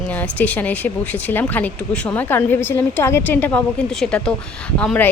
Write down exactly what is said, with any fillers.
স্টেশনে এসে বসেছিলাম খানিকটুকু সময়, কারণ ভেবেছিলাম একটু আগে ট্রেনটা পাবো, কিন্তু সেটা তো আমরা